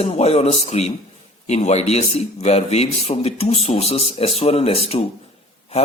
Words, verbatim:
and Y on a screen in Y D S C where waves from the two sources S one and S two